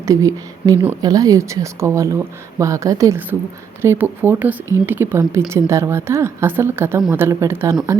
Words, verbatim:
నిన్ను ఎలా యూజ్ చేసుకోవాలో బాగా తెలుసు. రేపు ఫొటోస్ ఇంటికి పంపించిన తర్వాత అసలు కథ మొదలు పెడతాను అని